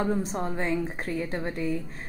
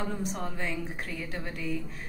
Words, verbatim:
problem solving, creativity,